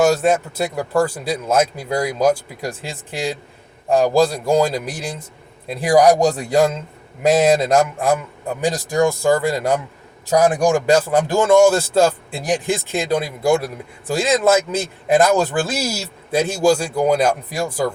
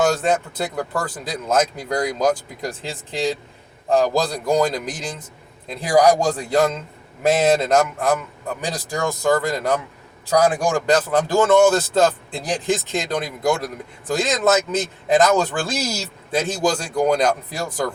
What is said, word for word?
Because that particular person didn't like me very much because his kid uh, wasn't going to meetings. And here I was, a young man, and I'm I'm a ministerial servant, and I'm trying to go to Bethel. I'm doing all this stuff, and yet his kid don't even go to the meeting. So he didn't like me, and I was relieved that he wasn't going out in field service.